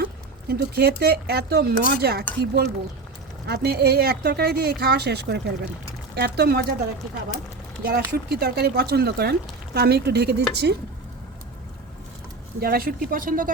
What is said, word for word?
কিন্তু খেতে এত মজা কি বলবো, আপনি এই এক তরকারি দিয়ে খাওয়া শেষ করে ফেলবেন, এত মজাদার একটি খাবার। যারা শুটকি তরকারি পছন্দ করেন, তো আমি একটু ঢেকে দিচ্ছি। যারা শুটকি পছন্দ করেন